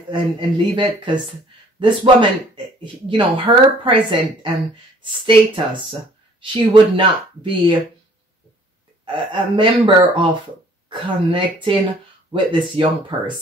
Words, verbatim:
and, and leave it, because this woman, you know, her present and status, she would not be a, a member of connecting with this young person.